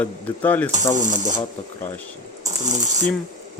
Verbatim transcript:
Деталі стало набагато краще. Тому всім